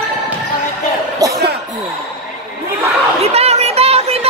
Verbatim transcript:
Rebound, rebound, rebound!